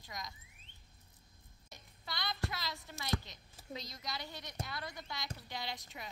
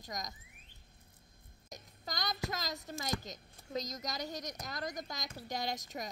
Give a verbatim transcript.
Try. Five tries to make it, but you gotta hit it out of the back of Dada's truck.